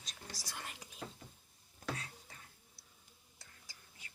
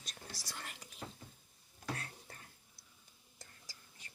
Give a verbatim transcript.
Sonra gideyim. Tamam. Tamam, tamam.